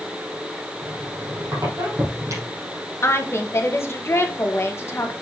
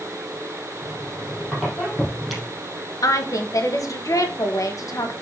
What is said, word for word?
I think that it is a dreadful way to talk